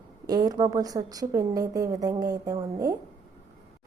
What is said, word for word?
Air bubbles వచ్చి పిండి అయితే ఈ విధంగా అయితే ఉంది.